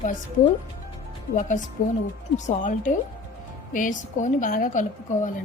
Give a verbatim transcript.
పసుపు, ఒక స్పూన్ ఉప్పు సాల్ట్ వేసుకొని బాగా కలుపుకోవాలండి.